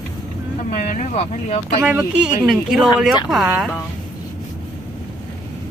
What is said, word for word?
ทำไมมันไม่บอกให้เลี้ยวไปทำไมเมื่อกี้อีกหนึ่งกิโลเลี้ยวขวา